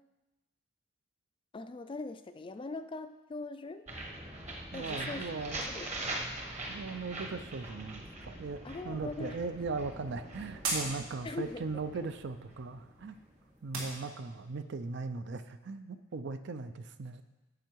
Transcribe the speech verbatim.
あの、誰でしたっけ、山中教授が受賞しましたよね。ノーベル賞じゃないですか。え、あれはなんだって、ノーベル賞。え、いや、わかんない。もうなんか最近ノーベル賞とか、もうなんか見ていないので覚えてないですね。